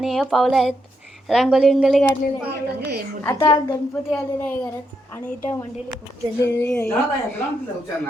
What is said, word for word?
हे पावलं आहेत रांगोली विंगोली घातलेली आहे. आता गणपती आलेला आहे घरात आणि इथं मंडळी खूप झालेली आहे.